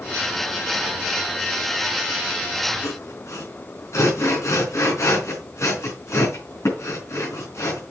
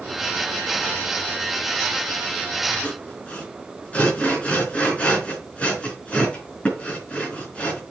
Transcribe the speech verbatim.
(no speech)